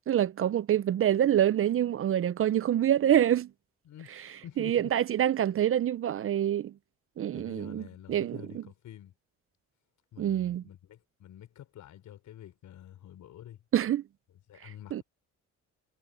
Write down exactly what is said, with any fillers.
Tức là có một cái vấn đề rất lớn đấy nhưng mọi người đều coi như không biết ấy em. Ừm. Thì hiện tại chị đang cảm thấy là như vậy. Tại vì hồi Ừm, này lần để cuối tiên đi coi phim, mình ừm. mình make mình make up lại cho cái việc, ờ, hồi bữa đi, mình sẽ ăn mặc